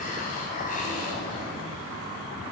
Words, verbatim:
(no speech)